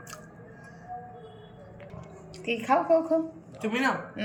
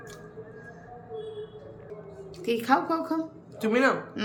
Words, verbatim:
কি খাও খাও খাও তুমি না